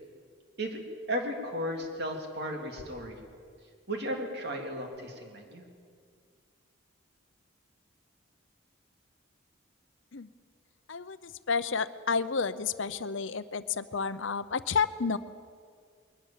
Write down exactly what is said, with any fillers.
If every course tells part of your story, would you ever try a long tasting menu? I would special I would especially if it's a form of a chef no